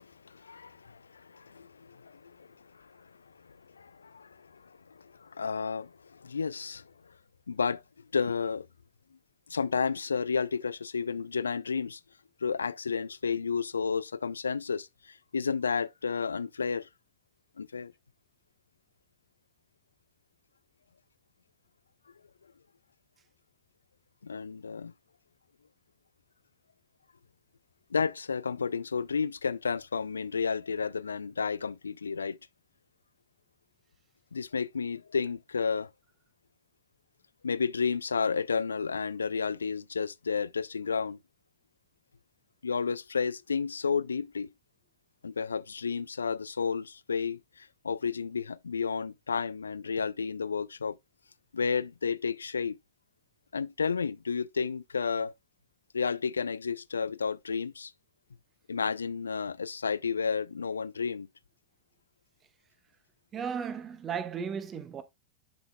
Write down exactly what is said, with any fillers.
Uh, yes, but uh, sometimes uh, reality crushes even genuine dreams through accidents, failures, or circumstances. Isn't that uh, unfair? Unfair. And uh, that's uh, comforting. So dreams can transform in reality rather than die completely, right? This make me think uh, maybe dreams are eternal and the reality is just their testing ground. You always phrase things so deeply, and perhaps dreams are the soul's way of reaching beh beyond time and reality in the workshop where they take shape. And tell me, do you think uh, reality can exist uh, without dreams? Imagine uh, a society where no one dreamed. Yeah, like dream is important.